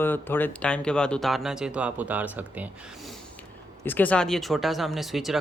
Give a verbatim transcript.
थोड़े टाइम के बाद उतारना चाहिए तो आप उतार सकते हैं। इसके साथ ये छोटा सा हमने स्विच